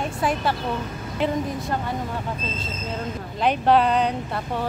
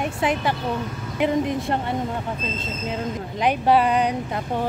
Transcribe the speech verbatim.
Excited ako. Meron din siyang ano mga ka-friendship. Meron din live band, tapos